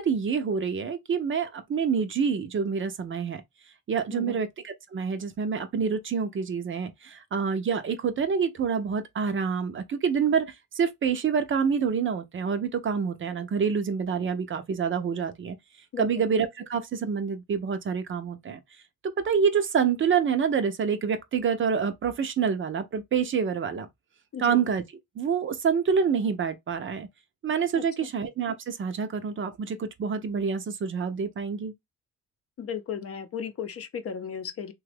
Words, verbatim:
ये हो रही है कि मैं अपने निजी जो मेरा समय है या जो हुँ, मेरा हुँ। व्यक्तिगत समय है जिसमें मैं अपनी रुचियों की चीज़ें अ, या एक होता है ना कि थोड़ा बहुत आराम अ, क्योंकि दिन भर सिर्फ पेशेवर काम ही थोड़ी ना होते हैं और भी तो काम होते हैं ना घरेलू जिम्मेदारियां भी काफ़ी ज़्यादा हो जाती हैं। कभी बिल्कुल। कभी रख रखाव से संबंधित भी बहुत सारे काम होते हैं। तो पता है ये जो संतुलन है ना दरअसल एक व्यक्तिगत और प्रोफेशनल वाला प्र- पेशेवर वाला जी। कामकाजी वो संतुलन नहीं बैठ पा रहा है। मैंने सोचा कि अच्छा। शायद मैं आपसे साझा करूँ तो आप मुझे कुछ बहुत ही बढ़िया सा सुझाव दे पाएँगी। बिल्कुल, मैं पूरी कोशिश भी करूँगी उसके लिए।